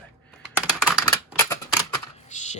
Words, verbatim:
Shit.